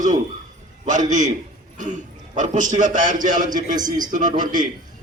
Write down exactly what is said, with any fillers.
వారిని పరిపుష్టిగా తయారు చేయాలని చెప్పేసి ఇస్తున్నటువంటి